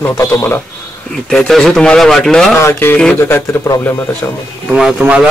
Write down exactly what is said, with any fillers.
नव्हता तो मला. त्याच्याशी तुम्हाला वाटलं की म्हणजे काहीतरी प्रॉब्लेम आहे त्याच्यामध्ये, तुम्हाला तुम्हाला